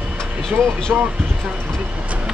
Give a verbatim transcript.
Ich auch, ich auch.